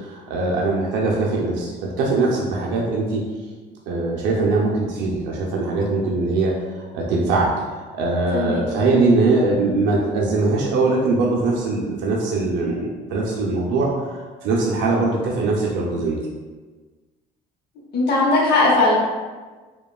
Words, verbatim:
آآ أنا محتاج أكافئ نفسي، فتكافئي نفسِك بحاجات أنتِ آآ شايفة إنها ممكن تفيدِك، أو شايفة إن حاجات ممكن إن هي آآ تنفعك. آآ تمام. فهي دي إن هي ما تأزميهاش أوي، ولكن برضه في نفس ال في نفس ال في نفس الموضوع، في نفس الحالة برضه تكافئي نفسِك لو التزمتِ. أنت عندك حق فعلًا.